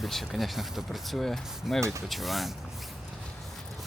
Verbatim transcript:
Більше, звісно, хто працює, ми відпочиваємо.